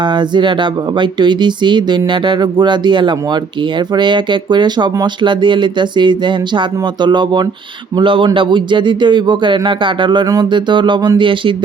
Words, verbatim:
জিরাটা বাইটই দিছি, ধনিয়াটার গুঁড়া দিয়ে এলাম আর কি। এরপরে এক এক করে সব মশলা দিয়ে লিতেছি। দেখেন স্বাদ মতো লবণ, লবণটা বুঝা দিতে হইব, কেন না কাঁঠালের মধ্যে তো লবণ দিয়ে সিদ্ধ